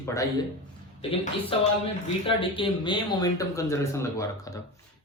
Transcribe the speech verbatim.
पढ़ाई है, लेकिन इस सवाल में बीटा डिके में मोमेंटम कंजर्वेशन लगवा रखा था।